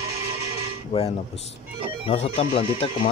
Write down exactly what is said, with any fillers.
Bueno, pues no son tan blanditas como